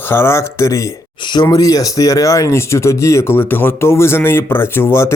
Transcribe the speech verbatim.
характері, що мрія стає реальністю тоді, коли ти готовий за неї працювати